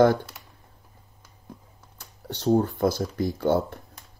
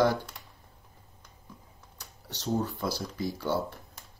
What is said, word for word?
att surfa se pickup.